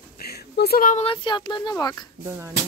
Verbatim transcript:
Masal abla fiyatlarına bak. Dönerli